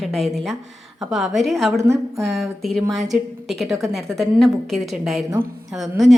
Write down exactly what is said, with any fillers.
ഉണ്ടായിരുന്നില്ല. അപ്പോൾ അവർ അവിടുന്ന് തീരുമാനിച്ച് ടിക്കറ്റൊക്കെ നേരത്തെ തന്നെ ബുക്ക് ചെയ്തിട്ടുണ്ടായിരുന്നു. അതൊന്നും